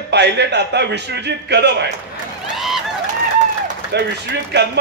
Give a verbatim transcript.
Pilot आता विश्वजित कदम आहे. त्या विश्वजित कदम